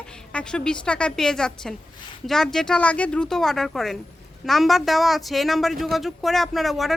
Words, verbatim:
একশো বিশ টাকায় পেয়ে যাচ্ছেন। যার যেটা লাগে দ্রুত অর্ডার করেন। নাম্বার দেওয়া আছে, এই নাম্বারে যোগাযোগ করে আপনারা অর্ডার